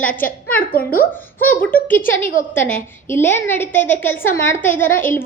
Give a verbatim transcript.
ಎಲ್ಲ ಚೆಕ್ ಮಾಡಿಕೊಂಡು ಹೋಗ್ಬಿಟ್ಟು ಕಿಚನಿಗೆ ಹೋಗ್ತಾನೆ. ಇಲ್ಲೇನು ನಡೀತಾ ಇದೆ, ಕೆಲಸ ಮಾಡ್ತಾ ಇದ್ದಾರಾ ಇಲ್ವಾ